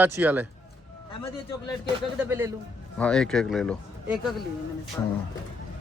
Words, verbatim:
अच्छी वाले अहमदी चॉकलेट के एक एक डब्बे ले लूं? हाँ एक एक ले लो। एक एक लिए मैंने। हाँ